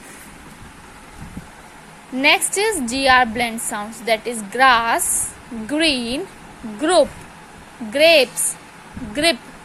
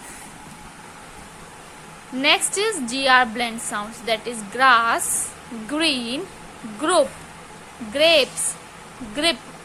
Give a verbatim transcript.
Next is G R blend sounds, that is grass, green, group, grapes, grip,